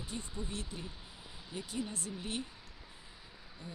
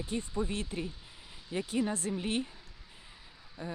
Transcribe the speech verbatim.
які в повітрі, які на землі.